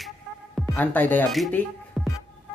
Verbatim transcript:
anti-diabetic,